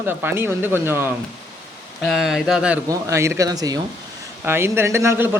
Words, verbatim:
அந்த பனி வந்து கொஞ்சம் இதாக தான் இருக்கும், இருக்க தான் செய்யும். இந்த ரெண்டு நாட்கள் பொறுத்த